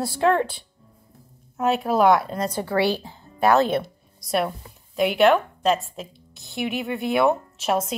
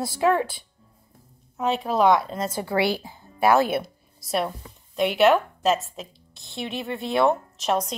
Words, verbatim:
the skirt. I like it a lot, and that's a great value. So there you go. That's the cutie reveal, Chelsea.